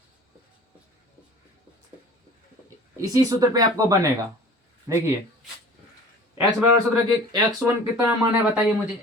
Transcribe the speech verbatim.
इसी सूत्र पे आपको बनेगा। देखिए एक्स बराबर सूत्र की एक्स वन कितना मान है बताइए मुझे।